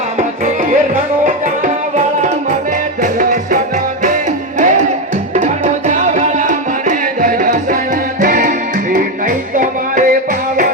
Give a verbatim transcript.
(no speech)